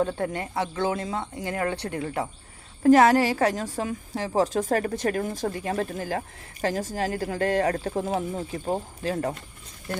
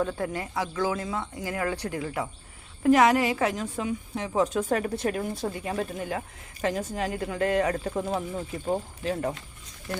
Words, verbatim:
അതുപോലെ തന്നെ അഗ്ലോണിമ ഇങ്ങനെയുള്ള ചെടികൾ കേട്ടോ. അപ്പം ഞാൻ കഴിഞ്ഞ ദിവസം കുറച്ച് ദിവസമായിട്ട് ഇപ്പോൾ ചെടിയൊന്നും ശ്രദ്ധിക്കാൻ പറ്റുന്നില്ല. കഴിഞ്ഞ ദിവസം ഞാൻ ഇതുങ്ങളുടെ അടുത്തൊക്കെ ഒന്ന് വന്ന് നോക്കിയപ്പോൾ ഇത് കണ്ടോ, ഇത്